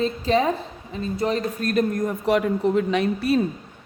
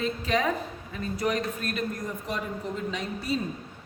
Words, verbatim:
Take care and enjoy the freedom you have got in COVID nineteen.